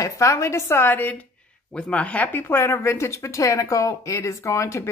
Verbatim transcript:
I finally decided with my Happy Planner Vintage Botanical, it is going to be